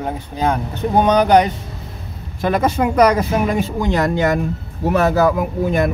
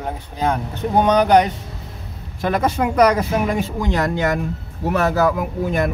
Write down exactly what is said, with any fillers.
Langis na yan. Kasi mga guys, sa lakas ng tagas ng langis unyan, yan, gumagawa ng unyan,